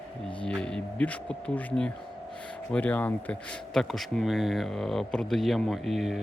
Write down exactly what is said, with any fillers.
є і більш потужні варіанти. Також ми продаємо і